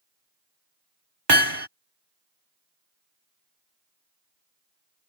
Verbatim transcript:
(no speech)